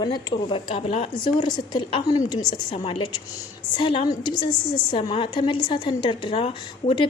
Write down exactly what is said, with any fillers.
ሆነ ጥሩ በቃ ብላ ዘወር ስትል አሁንም ድምጽ ትሰማለች። ሰላም ድምጽ ስትሰማ ተመልሳ ተንደርድራ ወደ